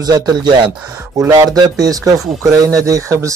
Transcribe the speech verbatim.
kuzatilgan. Ularda Peskov Ukrainadagi hibs